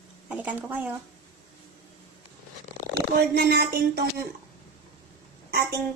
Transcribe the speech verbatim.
Balikan ko kayo. I-fold na natin tong ating